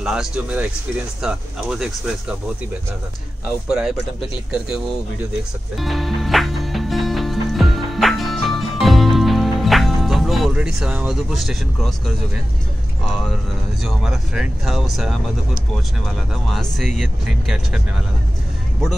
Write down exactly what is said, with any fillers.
Last जो मेरा experience था अवध एक्सप्रेस का बहुत ही बेकार था। आप ऊपर आई बटन पे क्लिक करके वो वीडियो देख सकते हैं। तो हम लोग already Sawai Madhopur station cross कर चुके हैं और जो हमारा फ्रेंड था वो सवाई माधोपुर पहुंचने वाला था, वहाँ से ये ट्रेन कैच करने वाला था। बट